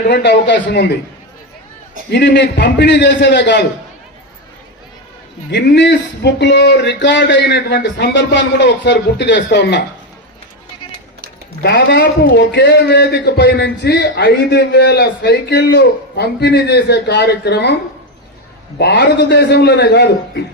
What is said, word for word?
అవకాశం ఉంది. ఇది మీకు పంపిణీ చేసేదే కాదు, గిన్నీస్ బుక్ లో రికార్డ్ అయినటువంటి సందర్భాన్ని కూడా ఒకసారి గుర్తు చేస్తా ఉన్నా. దాదాపు ఒకే వేదిక పై నుంచి ఐదు వేల సైకిళ్లు పంపిణీ చేసే కార్యక్రమం భారతదేశంలోనే కాదు